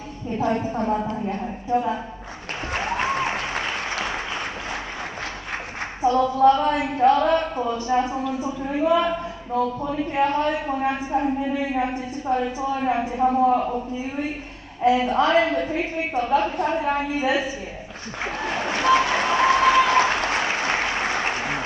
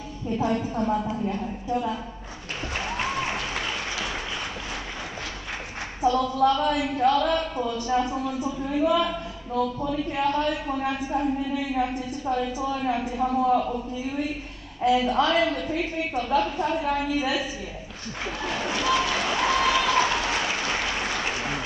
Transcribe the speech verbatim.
toy taqamatang ya kora salotlara inkara koşa sonun tokunwa no ponikya konati kahine ngati chiparito ngati hamoa okiwi, and I am the prefect of Gakuchakurani this year.